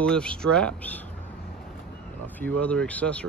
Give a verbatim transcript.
lift straps, and a few other accessories.